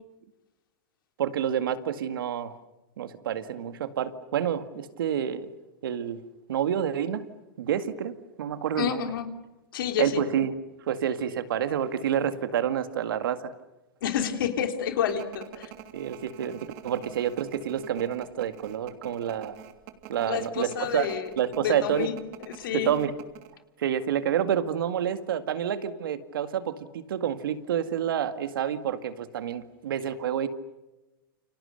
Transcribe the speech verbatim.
porque los demás pues sí no, no se parecen mucho. Aparte, bueno, este, el novio de Dina, Jesse creo, no me acuerdo el nombre. Uh-huh. Sí, Jesse. Él pues sí, pues él sí se parece porque sí le respetaron hasta la raza. Sí, está igualito. Sí, él sí está idéntico, porque sí hay otros que sí los cambiaron hasta de color, como la... La, la esposa, la esposa de, la esposa de, de Tommy, Tommy. Sí. De Tommy. Sí, sí le cambiaron, pero pues no molesta. También la que me causa poquitito conflicto esa es la es Abby, porque pues también ves el juego y